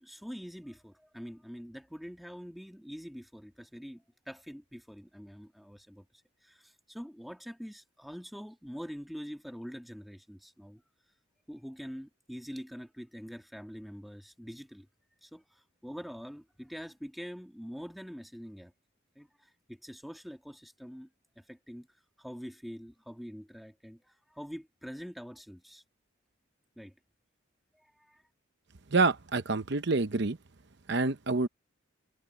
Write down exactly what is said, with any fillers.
so easy before. I mean, I mean that wouldn't have been easy before. It was very tough in before. In, I mean, I'm- I was about to say. So WhatsApp is also more inclusive for older generations now, who, who can easily connect with younger family members digitally. So overall, it has become more than a messaging app, right? It's a social ecosystem affecting how we feel, how we interact, and how we present ourselves, right? Yeah, I completely agree. And I would